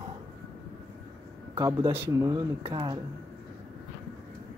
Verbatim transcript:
O cabo da Shimano, cara.